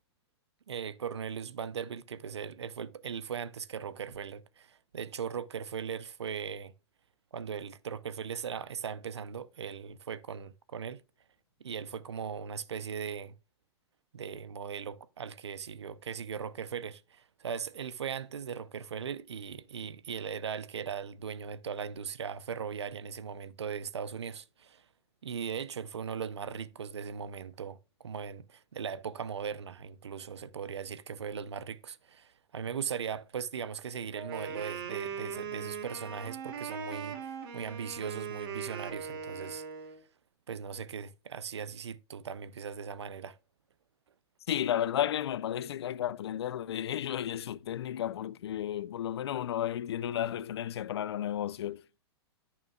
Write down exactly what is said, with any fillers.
eh, Cornelius Vanderbilt, que pues él, él fue, el- él fue antes que Rockefeller. De hecho, Rockefeller fue, cuando el Rockefeller estaba, estaba empezando, él fue con, con él y él fue como una especie de, de modelo al que siguió, que siguió Rockefeller. O sea, es- él fue antes de Rockefeller y, y, y él era el que era el dueño de toda la industria ferroviaria en ese momento de Estados Unidos. Y de hecho, él fue uno de los más ricos de ese momento, como en, de la época moderna, incluso se podría decir que fue de los más ricos. A mí me gustaría, pues, digamos que seguir el modelo de, de, de ese- de esos personajes porque son muy, muy ambiciosos, muy visionarios. Entonces, pues no sé qué, así, así, si tú también piensas de esa manera. Sí, la verdad que me parece que hay que aprender de ellos y de sus técnicas porque por lo menos uno ahí tiene una referencia para los negocios.